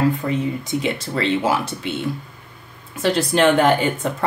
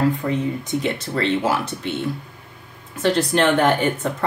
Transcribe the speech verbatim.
for you to get to where you want to be. So just know that it's a process.